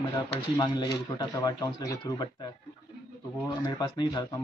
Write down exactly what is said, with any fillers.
मेरा पर्ची मांगने लगे जो कोटा से वार्ड काउंसिलर के थ्रू बटता है, तो वो मेरे पास नहीं था। तो